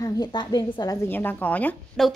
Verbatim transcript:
hàng hiện tại bên cơ sở Lan Dình em đang có nhé. Đầu